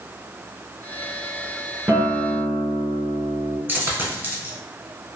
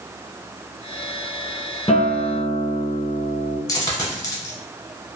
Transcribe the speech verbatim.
(no speech)